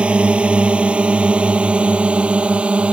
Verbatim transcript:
(no speech)